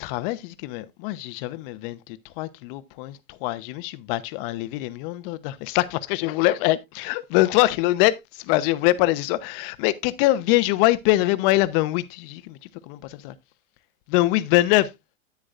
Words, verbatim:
travaille, je dis que mais, moi j'ai- j'avais mes vingt-trois kilos, point trois. Je me suis battu à enlever des millions d'or dans les sacs parce que je voulais faire vingt-trois kilos net, c'est parce que je voulais pas des histoires. Mais quelqu'un vient, je vois, il pèse avec moi, il a vingt-huit. Je dis que mais tu fais comment passer ça? vingt-huit, vingt-neuf.